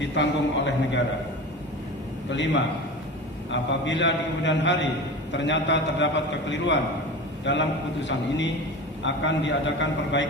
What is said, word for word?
ditanggung oleh negara. Kelima, apabila di kemudian hari ternyata terdapat kekeliruan dalam keputusan ini, akan diadakan perbaikan